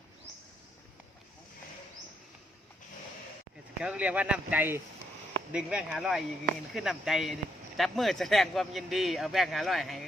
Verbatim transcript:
เขาเรียกว่าน้ำใจดึงแบงค์ห้าร้อยอีกเงินขึ้นน้ำใจจับมือแสดงความยินดีเอาแบงค์ห้าร้อยให้